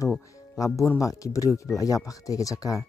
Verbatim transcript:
ro labun ba kibru kibla ayap akte ke jaka